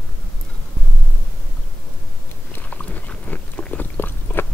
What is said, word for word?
(no speech)